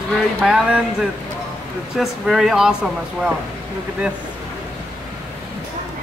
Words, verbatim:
very balanced. It, it's just very awesome as well. Look at this.